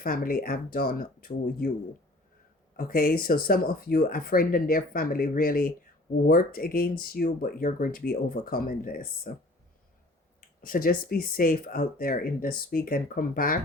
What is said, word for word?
family have done to you. Okay, so some of you, a friend and their family really worked against you, but you're going to be overcoming this. So just be safe out there in this week and come back